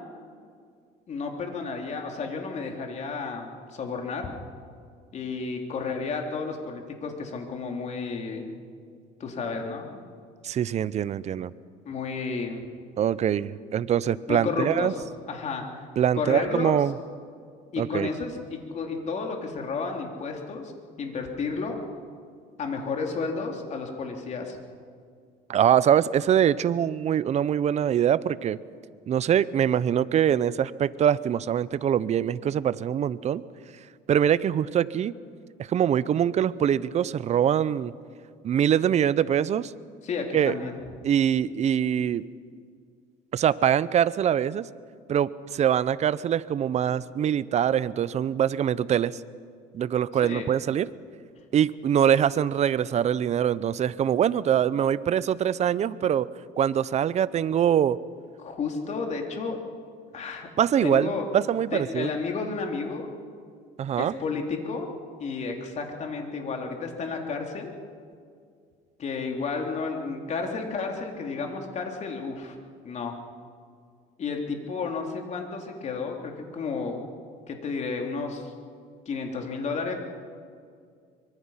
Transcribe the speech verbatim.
no perdonaría, o sea, yo no me dejaría sobornar y correría a todos los políticos que son como muy, tú sabes, ¿no? Sí, sí, entiendo, entiendo. Muy, Ok, entonces muy corruptos. planteas, Ajá, planteas correrlos como, y ok, con esos y, co- y todo lo que se roban impuestos, invertirlo a mejores sueldos a los policías. ah, sabes, ese de hecho es un muy, una muy buena idea porque, no sé, me imagino que en ese aspecto lastimosamente Colombia y México se parecen un montón, pero mira que justo aquí es como muy común que los políticos se roban miles de millones de pesos Sí, aquí que, también. y, o sea, pagan cárcel a veces, pero se van a cárceles como más militares, entonces son básicamente hoteles de con los cuales no pueden Sí. salir y no les hacen regresar el dinero. Entonces es como, bueno, te- me voy preso tres años, pero cuando salga tengo... Justo, de hecho, Pasa igual, pasa tengo muy te- el parecido. amigo de un amigo es Ajá. político y exactamente igual. Ahorita está en la cárcel, que igual no, cárcel, cárcel, que digamos cárcel, uff, no. Y el tipo no sé cuánto se quedó, creo que como, ¿qué te diré? Unos quinientos mil dólares.